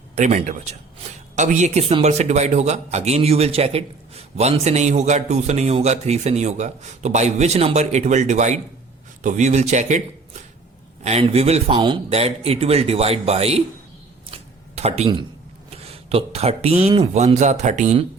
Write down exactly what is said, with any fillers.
Reminder बचा। अब ये किस नंबर से डिवाइड होगा, again you will check it, one से नहीं होगा, टू से नहीं होगा, थ्री से नहीं होगा, तो by which number it will divide, तो we will check it and we will found that it will divide by thirteen. तो थर्टीन वन जा थर्टीन,